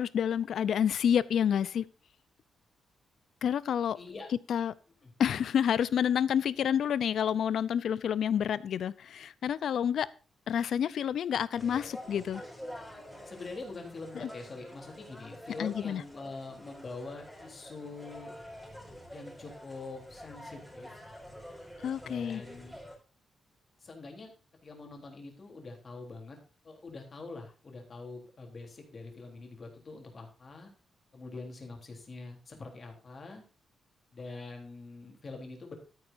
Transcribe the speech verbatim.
Harus dalam keadaan siap, iya nggak sih? Karena kalau Iya, kita mhm. harus menenangkan pikiran dulu nih kalau mau nonton film-film yang berat gitu. Karena kalau enggak, rasanya filmnya nggak akan masuk gitu. Sebenarnya bukan film berat Mhm. ya, sorry, maksudnya gini, Heeh, film yang, gimana? eee, membawa isu yang cukup sensitif Oke. dan seenggaknya ketika mau nonton ini tuh udah tahu banget, eee, udah tahulah, udah tahu, eee, basic dari film ini dibuat itu untuk apa, kemudian sinopsisnya seperti apa, dan film ini tuh ber